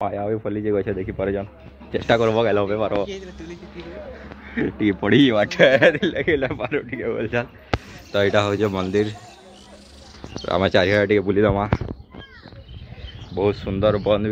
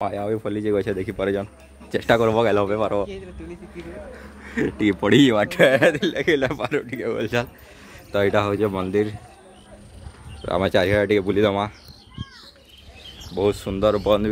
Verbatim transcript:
आया फली जाए गए देखी पारे जान चेष्टा करबो गेलो बे मारो टी पड़ी बाटे दिले पारो टिके बोल चल तो यहाँ हूँ मंदिर आम चारिया टे बुली दमा बहुत सुंदर बन